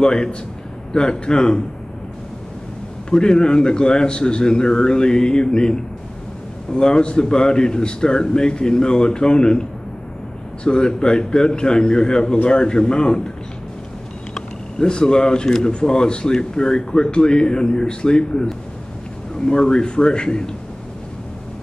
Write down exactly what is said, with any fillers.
lights dot com. Putting on the glasses in the early evening allows the body to start making melatonin so that by bedtime you have a large amount. This allows you to fall asleep very quickly and your sleep is more refreshing.